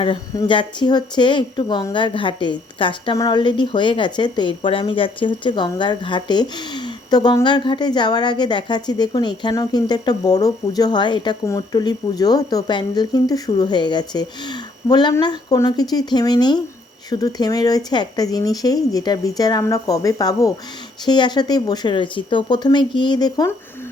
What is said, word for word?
আর যাচ্ছি হচ্ছে একটু গঙ্গার ঘাটে, কাজটা আমার অলরেডি হয়ে গেছে, তো এরপরে আমি যাচ্ছি হচ্ছে গঙ্গার ঘাটে। তো গঙ্গার ঘাটে যাওয়ার আগে দেখাচ্ছি, দেখুন এখানেও কিন্তু একটা বড় পুজো হয়, এটা কুমোরটুলি পুজো। তো প্যান্ডেল কিন্তু শুরু হয়ে গেছে। বললাম না কোনো কিছুই থেমে নেই, শুধু থেমে রয়েছে একটা জিনিসেই, যেটার বিচার আমরা কবে পাবো সেই আশাতেই বসে রয়েছি। তো প্রথমে গিয়ে দেখুন